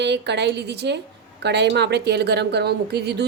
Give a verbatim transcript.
કઢાઈ લીધી છે, કઢાઈમાં આપણે તેલ ગરમ કરવા મૂકી દીધું